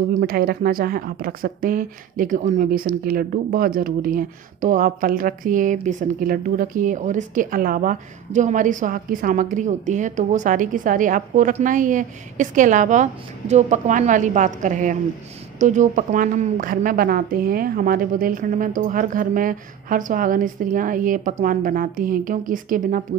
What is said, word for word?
जो भी मिठाई रखना चाहें आप रख सकते हैं, लेकिन उनमें बेसन के लड्डू बहुत ज़रूरी हैं। तो आप फल रखिए, बेसन के लड्डू रखिए, और इसके अलावा जो हमारी सुहाग की सामग्री होती है तो वो सारी की सारी आपको रखना ही है। इसके अलावा जो पकवान वाली बात करें हम, तो जो पकवान हम घर में बनाते हैं, हमारे बुंदेलखंड में तो हर घर में हर सुहागन स्त्रियाँ ये पकवान बनाती हैं, क्योंकि इसके बिना